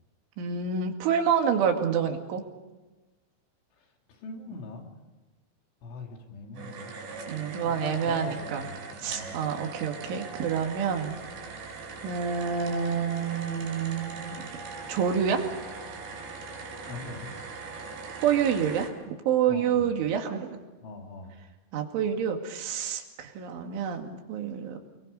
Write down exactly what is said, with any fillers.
음. 풀 먹는 걸 본 적은 있고. 풀 먹나? 아 이게 좀 애매한데. 음 그건 애매하니까. 아 오케이, 오케이. 그러면 음 조류야? 아니야. 포유류야? 어. 포유류야? 어어. 아 포유류. 그러면 포유류.